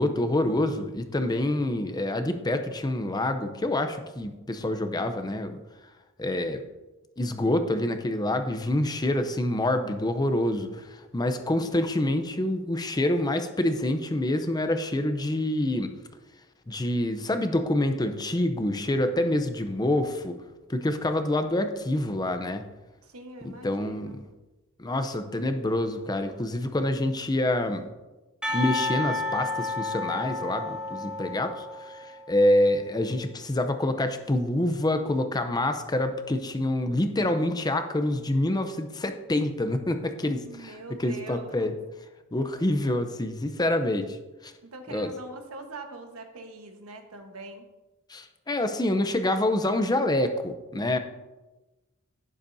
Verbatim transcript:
Puta, horroroso. E também, é, ali perto tinha um lago, que eu acho que o pessoal jogava, né? é, esgoto ali naquele lago e vinha um cheiro assim mórbido, horroroso. Mas constantemente o, o cheiro mais presente mesmo era cheiro de, de, sabe, documento antigo, cheiro até mesmo de mofo, porque eu ficava do lado do arquivo lá, né? Sim, eu imagino. Então, nossa, tenebroso, cara. Inclusive quando a gente ia mexer nas pastas funcionais lá do- dos empregados, é, a gente precisava colocar tipo luva, colocar máscara, porque tinham literalmente ácaros de mil novecentos e setenta naqueles, Meu naqueles Deus. papéis. Horrível, assim, sinceramente. Então, querendo ou Nossa. não, você usava os E P Is, né, também. É, assim, eu não chegava a usar um jaleco, né?